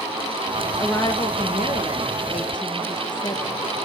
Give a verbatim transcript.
Arrival for Maryland, eighteen fifty-seven.